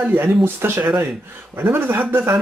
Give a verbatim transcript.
يعني مستشعرين. وعندما نتحدث عن